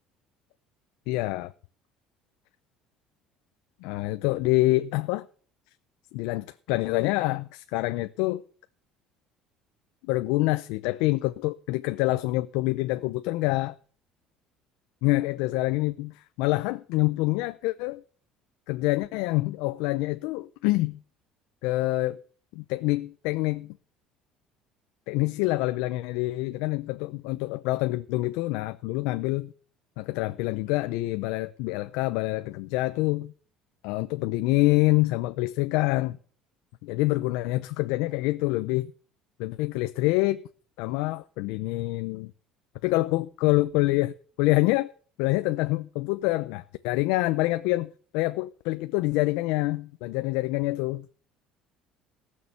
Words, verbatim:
Iya. Nah, itu di apa? Dilanjut lanjutannya sekarang itu berguna sih, tapi untuk kerja langsung nyemplung di bidang komputer enggak. Nggak kayak itu sekarang ini. Malahan nyemplungnya ke kerjanya yang offline-nya itu ke teknik teknik teknisi lah kalau bilangnya di itu kan untuk untuk perawatan gedung itu. Nah, aku dulu ngambil eh, keterampilan juga di balai B L K, Balai Latihan Kerja itu eh, untuk pendingin sama kelistrikan. Jadi bergunanya itu kerjanya kayak gitu, lebih lebih ke listrik sama pendingin. Tapi kalau ku- kalau kuliah kuliahnya kuliahnya tentang komputer. Nah, jaringan paling aku yang saya aku klik itu di jaringannya, belajarnya jaringannya tuh.